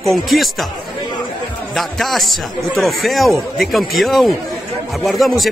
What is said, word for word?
conquista da taça, do troféu de campeão. Aguardamos